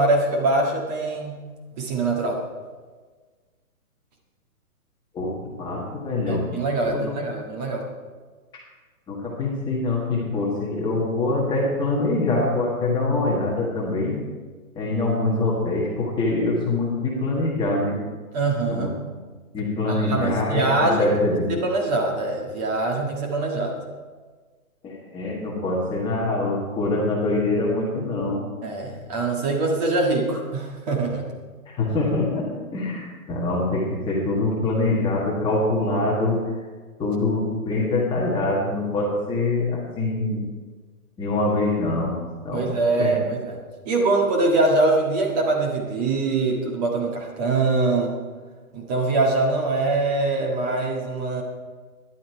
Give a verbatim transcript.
A maré fica baixa, tem piscina natural. Opa, velho. É bem legal, é bem legal, é bem legal. Nunca pensei não que fosse. Eu vou até planejar, vou até dar uma olhada também é, em alguns hotéis, porque eu sou muito de planejar, né? Aham. De Ah, mas planejar, viagem tem que ser é, planejada, é. Viagem tem que ser planejada. é, não pode ser na loucura, na doideira muito não. É, a não ser que você seja rico. Não, tem que ser tudo planejado, calculado, tudo bem detalhado. Não pode ser assim de uma vez, não. Pois Então, é, pois é. E o bom de poder viajar hoje em dia é que dá para dividir, tudo bota no cartão. Então viajar não é mais uma